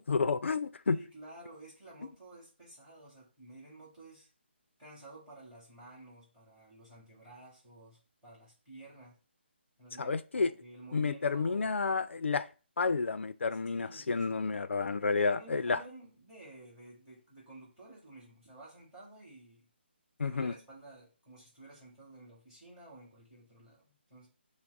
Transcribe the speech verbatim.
No. Sí, claro, es que la moto es pesada, o sea, ir en moto es cansado para las manos, para los antebrazos, para las piernas. Realmente ¿Sabés como qué? que el Me movimiento termina la espalda me termina sí, sí, haciendo sí. mierda, en realidad. Eh, También la también de de de de conductor es lo mismo, o sea, vas sentado y te duele la Ujú. espalda como si estuvieras sentado en la oficina o en cualquier otro lado. Entonces